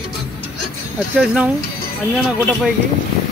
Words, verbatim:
వచ్చేసినాము అంజన గుట్టపైకి.